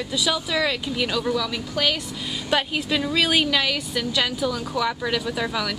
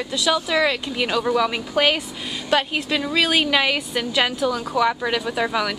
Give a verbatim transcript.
At the shelter, it can be an overwhelming place, but he's been really nice and gentle and cooperative with our volunteers.